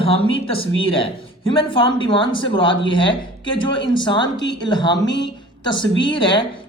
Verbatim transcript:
इल्हामी तस्वीर है। Human form demand से मुराद ये है कि जो इंसान की इल्हामी तस्वीर है